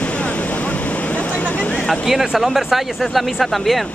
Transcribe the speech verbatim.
Aquí en el Salón Versalles es la misa también.